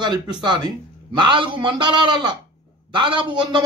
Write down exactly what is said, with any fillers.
ఇప్పిస్తా అని నాలుగు మండలాలల్లో దాదాపు వంద